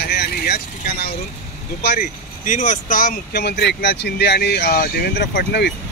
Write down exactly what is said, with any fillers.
आहे आणि याच ठिकाणावरून दुपारी तीन वाजता मुख्यमंत्री एकनाथ शिंदे आणि देवेंद्र फडणवीस